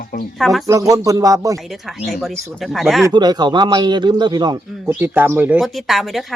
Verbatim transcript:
บางคนเพิ่นว่าบ่ได้เด้อค่ะใจบริสุทธิ์เด้อค่ะบัดนี้ผู้ใดเข้ามาใหม่อย่าลืมเด้อพี่น้องกดติดตามไว้เลยกดติดตามไว้เด้อค่ะ